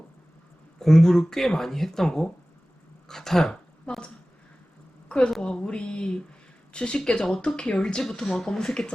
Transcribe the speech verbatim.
공부를 꽤 많이 했던 거 같아요. 맞아. 그래서 막 우리 주식 계좌 어떻게 열지부터 막 검색했잖아.